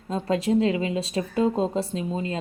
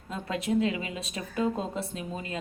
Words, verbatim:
పద్దెనిమిది ఇరవైలో streptococcus pneumonia